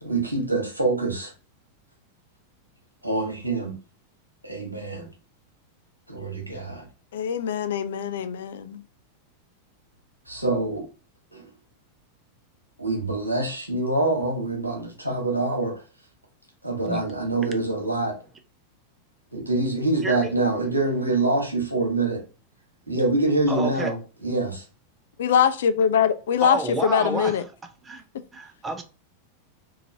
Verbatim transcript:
We keep that focus on him. Amen. Glory to God. Amen, amen, amen. So, we bless you all. We're about the top of the hour. Uh, but I, I know there's a lot. He's, he's back now. Darren, we lost you for a minute. Yeah, we can hear you oh, okay. now. Yes. We lost you for about we lost oh, you for wow. about a minute. I'm